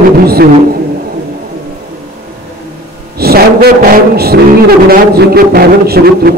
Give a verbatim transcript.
से सांगो पावन श्री रघुनाथ जी के पावन चरित्र